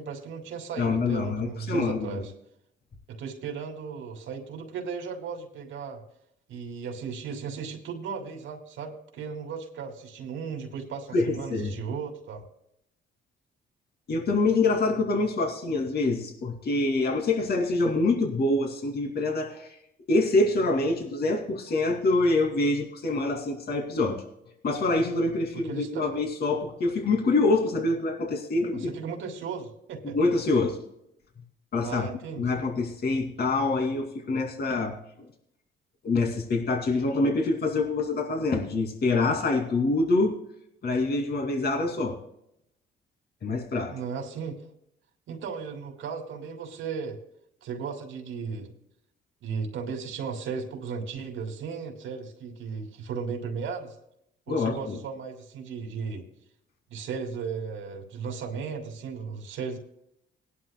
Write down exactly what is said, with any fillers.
Parece que não tinha Não, saído não, até não, não uns por dias semana, né? atrás. Eu tô esperando sair tudo, porque daí eu já gosto de pegar e assistir, assim, assistir tudo de uma vez, sabe? Sabe? Porque eu não gosto de ficar assistindo um, depois passa uma semana, assistir outro e tal. Eu também, engraçado que eu também sou assim às vezes, porque a não ser que a série seja muito boa, assim, que me prenda excepcionalmente, duzentos por cento eu vejo por semana assim que sai o episódio. Mas fora isso, eu também prefiro Porque ver de uma vez só, porque eu fico muito curioso para saber o que vai acontecer, eu você fico fica muito ansioso. muito ansioso para Ah, saber o que vai entendi. acontecer e tal, aí eu fico nessa, nessa expectativa, então eu também prefiro fazer o que você está fazendo, de esperar sair tudo, para ir ver de uma vezada só. É mais prático. Não é assim. Então, eu, no caso também você, você gosta de, de, de também assistir umas séries poucos antigas, assim, séries que, que, que foram bem premiadas? Ou você gosta Gosto. só mais assim de, de, de séries eh, de lançamento, assim, do, séries.